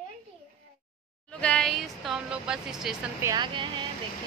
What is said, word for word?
Hello guys, तो हम लोग बस स्टेशन पे आ गए हैं। देखिए